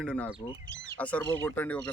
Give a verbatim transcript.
నాకు అసర్బో కొట్టండి ఒక